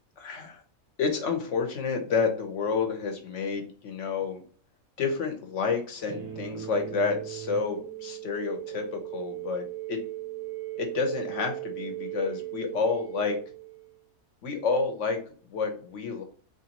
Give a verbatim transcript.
It's unfortunate that the world has made, you know, different likes and things like that so stereotypical, but it it doesn't have to be because we all like we all like what we l-